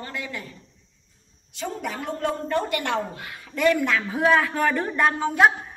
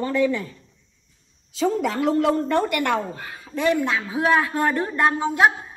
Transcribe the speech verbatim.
Ban đêm này súng đạn lung lung đấu trên đầu, đêm nằm hưa hưa đứa đang ngon giấc.